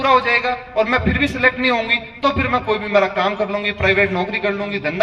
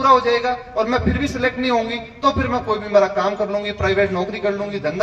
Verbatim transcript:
पूरा हो जाएगा और मैं फिर भी सिलेक्ट नहीं होंगी तो फिर मैं कोई भी मेरा काम कर लूंगी, प्राइवेट नौकरी कर लूंगी, धंधा